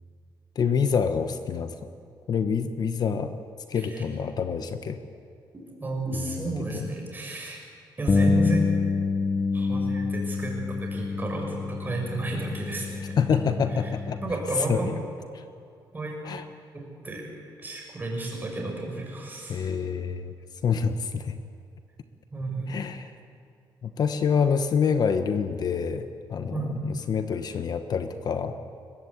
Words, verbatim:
で、ウィザーがお好きなんですか？これウィ、ウィザースケルトンの頭でしたっけ？あ、そうですね。いや、全然、初めて作った時からずっと変えてないだけですね。なんかたまたま、そう。はい、持って、これにしただけだと思います。えー、そうなんですね。うん。私は娘がいるんで、あの、はい。娘と一緒にやったりとか、